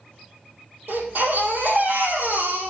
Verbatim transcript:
(no speech)